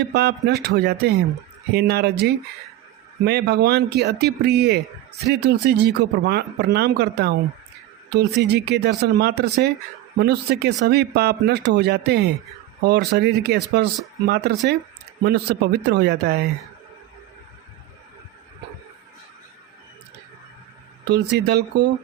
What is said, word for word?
पाप नष्ट हो जाते हैं। हे नारद जी, मैं भगवान की अति प्रिय श्री तुलसी जी को प्रणाम करता हूँ। तुलसी जी के दर्शन मात्र से मनुष्य के सभी पाप नष्ट हो जाते हैं और शरीर के स्पर्श मात्र से मनुष्य पवित्र हो जाता है। तुलसी दल को